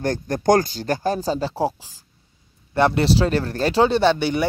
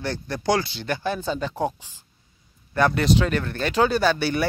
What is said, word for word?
the, the poultry, the hens and the cocks. They have destroyed everything. I told you that they like